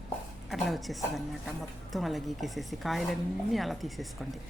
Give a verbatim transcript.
అట్లా వచ్చేస్తుంది అనమాట. మొత్తం అలా గీకేసేసి కాయలన్నీ అలా తీసేసుకోండి.